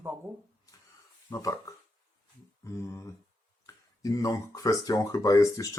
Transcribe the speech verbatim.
Bogu? No tak. Inną kwestią chyba jest jeszcze